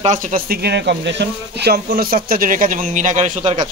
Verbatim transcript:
Plus এটা C গ্রিনের combination, সম্পূর্ণ সাচ্চা জরির কাজ এবং মিনাকারের সুতার কাজ।